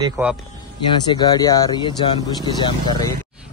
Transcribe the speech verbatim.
देखो आप यहाँ से गाड़ियाँ आ रही है, जानबूझ के जाम कर रही है।